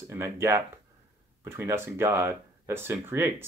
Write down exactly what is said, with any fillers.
in that gap between us and God that sin creates.